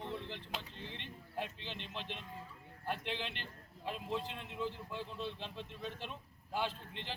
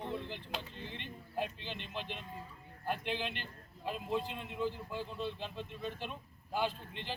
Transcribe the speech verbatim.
కలిసి మంచి ఎగిరి హ్యాపీగా నిమజ్జనం. అంతేగాని అది మోసిన రోజులు పదకొండు రోజులు గణపతిని పెడతారు. లాస్ట్ నిజంగా